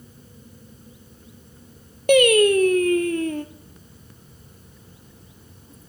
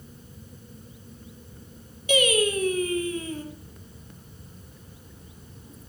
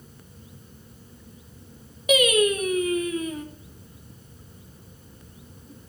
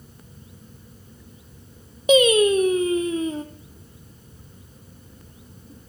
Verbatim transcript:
(no speech)